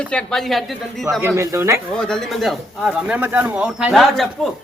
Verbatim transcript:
check પાજી હેડ જલ્દી તમે મિલ દો ને ઓ જલ્દી મિલ દો આ રમે માં જાન મોર થાય ના ચપ્પુ